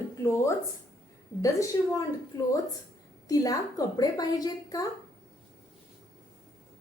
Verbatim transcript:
Clothes. Does she want clothes? तिला कपडे पाहिजेत का?